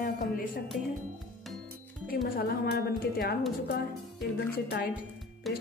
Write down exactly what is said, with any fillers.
हम ले सकते हैं कि मसाला हमारा बनके तैयार हो चुका है, एकदम से टाइट